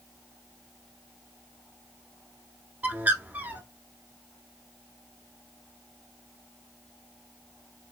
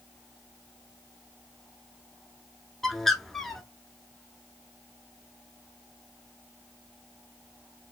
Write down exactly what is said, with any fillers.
(no speech)